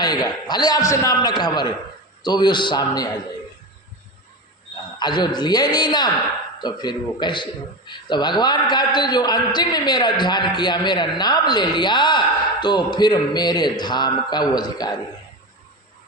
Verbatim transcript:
आएगा, भले आपसे नाम ना कहा हमारे, तो भी उस सामने आ जाएगा। आज जो लिए नहीं नाम तो फिर वो कैसे हो। तो भगवान कहते जो अंतिम में मेरा ध्यान किया, मेरा नाम ले लिया, तो फिर मेरे धाम का वो अधिकारी है।